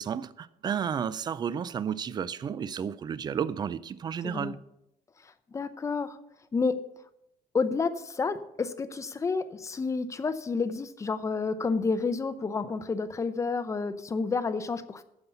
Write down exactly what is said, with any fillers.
Centre, ben, ça relance la motivation et ça ouvre le dialogue dans l'équipe en C'est vrai. général. D'accord. Mais au-delà de ça, est-ce que tu serais si tu vois, s'il existe genre, heu, comme des réseaux pour rencontrer d'autres éleveurs, heu, qui sont ouverts à l'échange pour